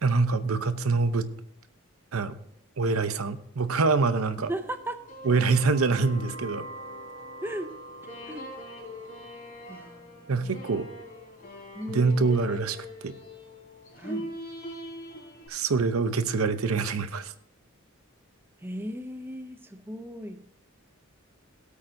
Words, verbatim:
や、なんか部活の部、あ、お偉いさん。僕はまだなんか、お偉いさんじゃないんですけど、なんか結構うん。伝統があるらしくって、はい。それが受け継がれてるんやと思います。へえ、すごい。